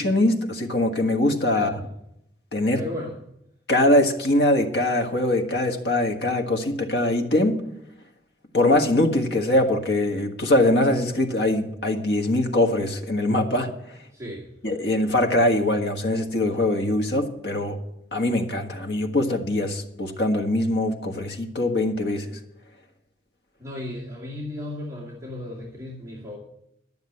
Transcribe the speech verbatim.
así como que me gusta Qué tener bueno. cada esquina de cada juego, de cada espada, de cada cosita, cada ítem, por más inútil que sea, porque tú sabes, en Assassin's Creed hay, hay diez mil cofres en el mapa, Sí. y y en el Far Cry igual, digamos, en ese estilo de juego de Ubisoft, pero a mí me encanta. A mí yo puedo estar días buscando el mismo cofrecito veinte veces. No, y a mí, digamos, personalmente los Assassin's Creed, mi favorito.